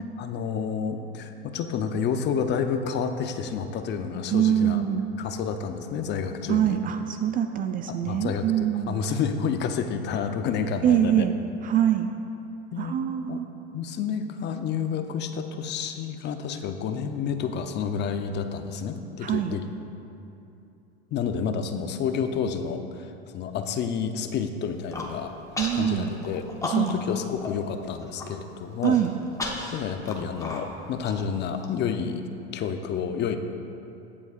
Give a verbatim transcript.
あの、ま、ちょっとなんか様相がだいぶ変わってきてしまったというのがうー正直なん。感想だったんですね、在学中はい、に。あ、そうだったんですあ、ま、ね。在学というか、ま、娘も行かせていたろくねんかんええの間で。ええ、はい。あで、ま、あ。娘が入学した年が確かごねんめとかそのぐらいだったんですね。できはい。できなので、まだその創業当時のその熱いスピリットみたいのがあ感じられて、ま、その時はすごく良かったんですけれどあ、はも、い。ただやっぱりあの、ま、単純な良い教育を良い